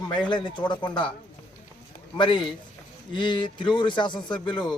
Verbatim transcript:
మహిళని చూడకుండా మరి ఈ తిరువురు శాసనసభ్యులు